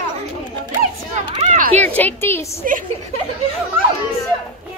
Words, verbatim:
Here, take these.